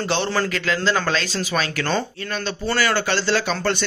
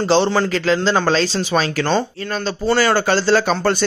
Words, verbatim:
Government கிட்ட இருந்து நம்ம லைசன்ஸ் வாங்கிக்கணும். இன்னும் அந்த பூனையோட கழுத்துல கம்பல்சரி